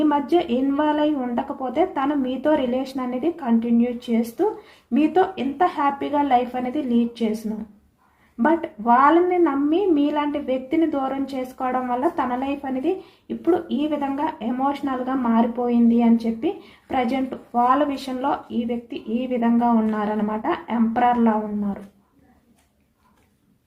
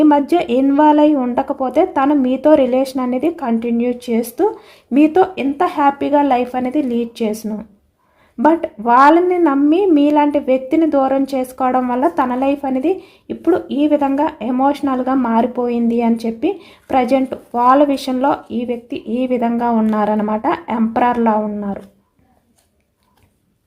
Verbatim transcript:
ఈ మధ్య ఇన్వాల్వ్ అయి ఉండకపోతే తను మీతో రిలేషన్ అనేది కంటిన్యూ చేస్తూ మీతో ఇంత హ్యాపీగా లైఫ్ అనేది లీడ్ చేసును. బట్ వాళ్ళని నమ్మి మీలాంటి వ్యక్తిని దూరం చేసుకోవడం వల్ల తన లైఫ్ అనేది ఇప్పుడు ఈ విధంగా ఎమోషనల్గా మారిపోయింది అని చెప్పి ప్రజెంట్ వాళ్ళ విషయంలో ఈ వ్యక్తి ఈ విధంగా ఉన్నారనమాట. ఎంపరర్లా ఉన్నారు.